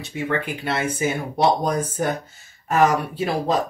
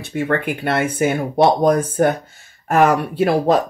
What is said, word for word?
to be recognizing what was, uh, um, you know, what